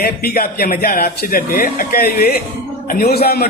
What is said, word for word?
ပြီးကပြန်မကြတာဖြစ်တတ်တယ်အကယ်၍အမျိုးသားမ